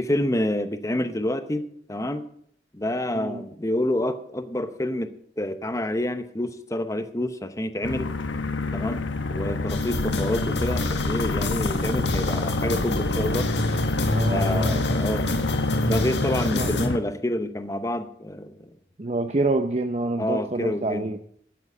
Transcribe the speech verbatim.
في فيلم بيتعمل دلوقتي، تمام؟ ده مم. بيقولوا أك- اكبر فيلم ات- اتعمل عليه يعني فلوس، اتصرف عليه فلوس عشان يتعمل، تمام؟ وترخيص بطولات وكده، بس ايه يعني يتعمل هيبقى حاجه توب ان شاء الله. ف اه ده غير طبعا فيلمهم الاخير اللي كان مع بعض. هو كيرة والجن، انا ده اه كيرة اتفرجت والجن. عليه.